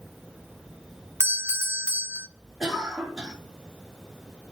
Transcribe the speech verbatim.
(no speech)